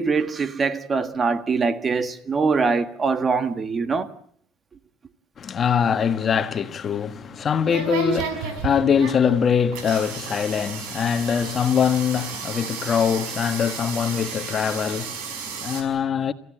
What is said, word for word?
Traits reflects personality, like there's no right or wrong way, you know. Ah, exactly true. Some people uh, they'll celebrate uh, with silence, and uh, someone with crowds, and uh, someone with the travel. Uh,